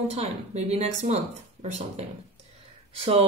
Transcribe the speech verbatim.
time, maybe next month or something. So